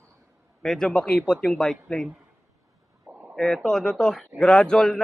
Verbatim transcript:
Medyo makipot yung bike lane. Eto, ano to? Gradual na